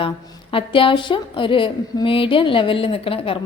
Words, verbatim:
അത്യാവശ്യം ഒരു മീഡിയം ലെവലിൽ നിൽക്കുന്ന കർമ്മ